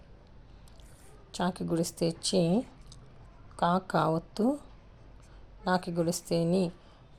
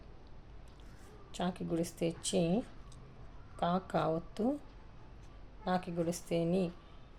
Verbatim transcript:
చాకి గుడిస్తే చి, కా కావత్తు, నాకి గుడిస్తే ని.